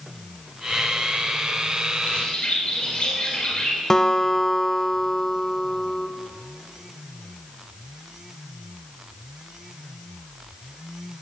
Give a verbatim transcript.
(no speech)